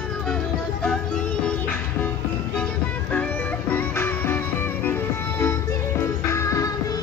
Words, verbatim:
(no speech)